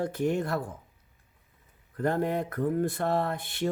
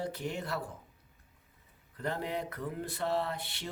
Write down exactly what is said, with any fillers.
계획하고 그 다음에 검사 시험